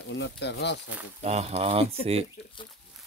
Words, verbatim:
Una terraza. Ajá, sí.